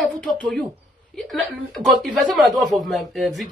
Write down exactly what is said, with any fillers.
I will talk to you. Because if I say my half of my uh, video.